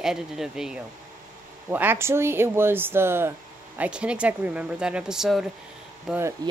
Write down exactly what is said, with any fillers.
edited a video. Well, actually, it was the... I can't exactly remember that episode, but yeah.